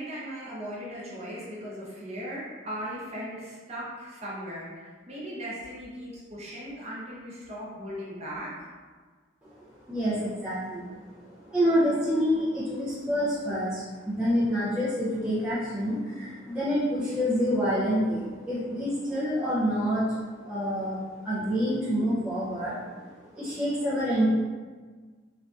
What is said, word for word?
Anytime I avoided a choice because of fear, I felt stuck somewhere. Maybe destiny keeps pushing until we stop holding back. Yes, exactly. In our destiny, it whispers first, then it nudges you to take action, then it pushes you violently. If we still are not uh, agreeing to move forward, it shakes our